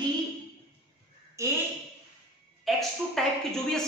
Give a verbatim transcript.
कि ए x to type के जो भी